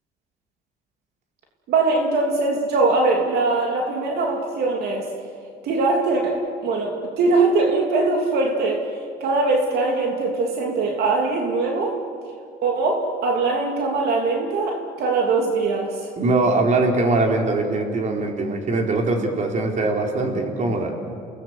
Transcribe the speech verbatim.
Vale, entonces Joe, a ver, la, la primera opción es tirarte, bueno, tirarte un pedo fuerte cada vez que alguien te presente a alguien nuevo o hablar en cámara lenta cada dos días. No, hablar en cámara lenta definitivamente. Imagínate, la otra situación sea bastante incómoda.